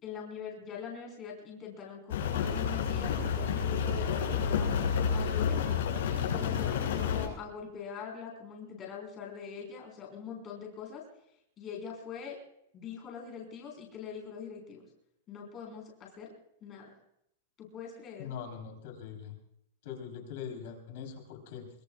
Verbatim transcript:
En la univer ya en la universidad intentaron como iniciar incluso a a Lore, como a golpearla, como intentar abusar de ella, o sea, un montón de cosas. Y ella fue, dijo a los directivos, ¿y qué le dijo a los directivos? No podemos hacer nada. ¿Tú puedes creer? No, no, no, terrible. Terrible que le digan eso, porque